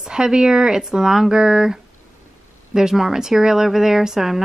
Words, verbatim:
It's heavier, it's longer, there's more material over there, so I'm not